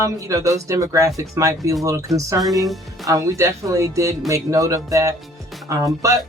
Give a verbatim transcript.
Um, you know, those demographics might be a little concerning. Um, we definitely did make note of that. Um, but